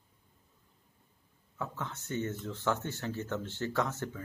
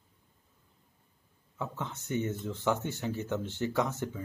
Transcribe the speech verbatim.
आप कहाँ से ये जो शास्त्रीय संगीत आप कहाँ से